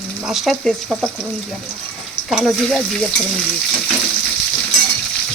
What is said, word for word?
মাছটা তেজপাতা ফোড়ন দিলাম না, কালো জিরা জিরে ফোড়ন দিয়েছি।